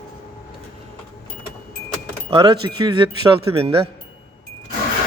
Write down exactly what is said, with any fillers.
Araç iki yüz yetmiş altı binde.